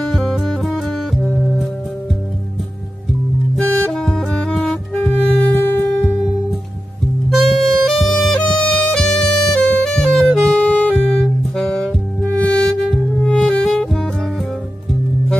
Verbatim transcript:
(no speech)